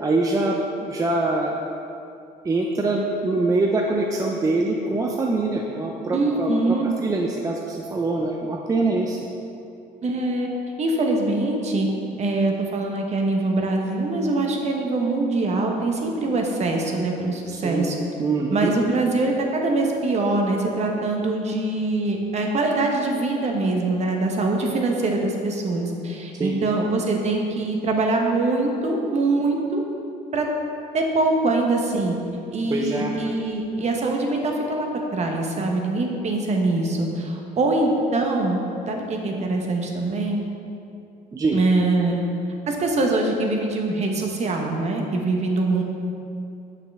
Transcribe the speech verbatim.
Aí já já entra no meio da conexão dele com a família, com a própria com a própria Uhum. filha, nesse caso que você falou, né, uma pena isso. É, infelizmente, eh, eu tô falando aqui a nível Brasil, mas eu acho que a nível mundial tem sempre o excesso, né, para o sucesso. Sim. Mas o Uhum. Brasil ele tá cada vez pior, né, se tratando de, eh, qualidade de vida mesmo, né, da saúde financeira das pessoas. Então Sim. você tem que trabalhar muito, muito pra ter pouco ainda assim. Pois E é. e e a saúde mental fica lá pra trás, sabe, ninguém pensa nisso. Ou então, sabe o que que é interessante também? Diga. Eh, as pessoas hoje que vivem de rede social, né, que vivem no mun